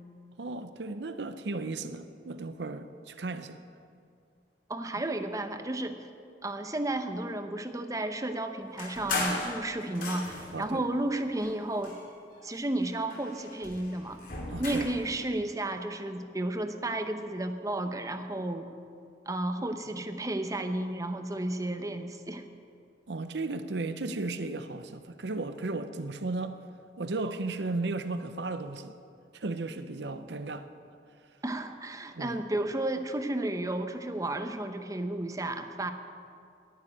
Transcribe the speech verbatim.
哦，对，那个挺有意思的，我等会儿去看一下。哦，还有一个办法就是，呃，现在很多人不是都在社交平台上录视频吗？啊，然对，后录视频以后，其实你是要后期配音的嘛？啊，你也可对，以试一下，就是比如说发一个自己的 vlog，然后呃后期去配一下音，然后做一些练习。哦，这个对，这确实是一个好的想法。可是我，可是我怎么说呢？我觉得我平时没有什么可发的东西，这个就是比较尴尬。嗯，比对，如说出去旅游、出去玩儿的时候就可以录一下发。